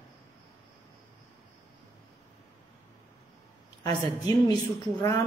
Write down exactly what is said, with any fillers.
aza dino misotro rano